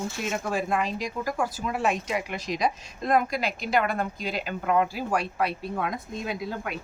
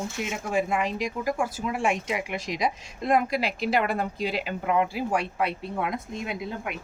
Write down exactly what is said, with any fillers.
ഷെയ്ഡൊക്കെ വരുന്ന അതിൻ്റെ കൂട്ട് കുറച്ചും കൂടെ ലൈറ്റ് ആയിട്ടുള്ള ഷെയ്ഡ്. ഇത് നമുക്ക് നെക്കിൻ്റെ അവിടെ നമുക്ക് ഈ ഒരു എംബ്രോയിഡറിയും വൈറ്റ് പൈപ്പിങ്ങും ആണ്. സ്ലീവ് എൻഡിലും